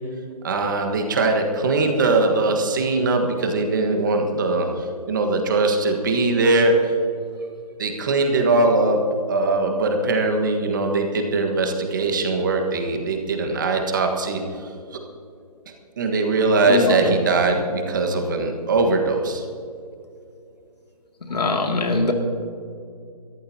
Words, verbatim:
Uh, they try to clean the, the scene up because they didn't want the you know the droids to be there. They cleaned it all up, uh, but apparently, you know, they did their investigation work. They they did an autopsy, and they realized that he died because of an overdose. Nah, man.